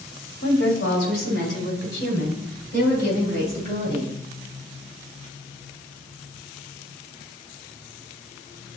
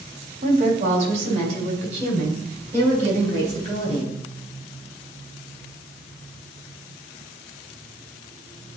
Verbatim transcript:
When brick walls were cemented with bitumen, they were given great stability.